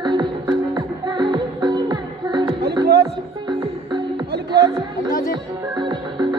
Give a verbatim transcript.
Ali close. Ali close. Ali Najib.